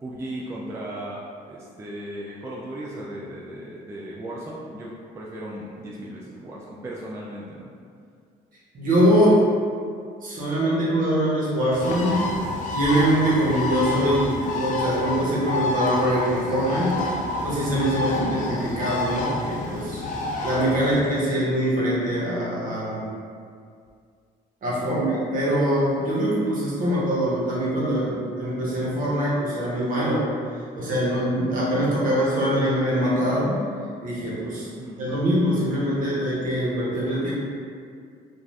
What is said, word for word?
P U B G contra este, Call of Duty, o sea, de, de, de Warzone, yo prefiero diez mil veces Warzone, personalmente, ¿no? Yo solamente he jugado una vez Warzone y obviamente como yo soy, o sea, como sé cómo jugar para el Fortnite, pues sí se me hizo bastante complicado, ¿no? Pues la mecánica sí es muy diferente a, a, a Fortnite, pero yo creo que pues es como todo. También cuando empecé en Fortnite, pues era muy malo. O sea, no, apenas tocaba el suelo y ya me habían matado. Y dije, pues es lo mismo, simplemente hay que invertirle tiempo